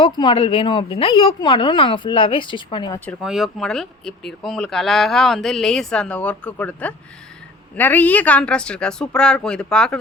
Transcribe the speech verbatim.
Yoke model வேணும் அப்படின்னா yoke மாடலும் நாங்கள் ஃபுல்லாகவே ஸ்டிச் பண்ணி வச்சுருக்கோம். யோக் மாடல் இப்படி இருக்கும். உங்களுக்கு அழகாக வந்து லேஸ் அந்த ஒர்க்கு கொடுத்து நிறைய கான்ட்ராஸ்ட் இருக்கா, சூப்பராக இருக்கும். இது பார்க்குறது